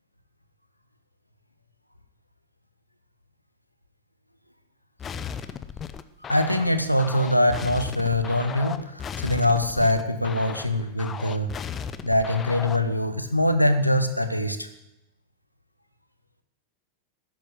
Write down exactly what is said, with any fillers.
I think it's also the atmosphere, when you're sad, people watching people, that incredible view. It's more than just a taste.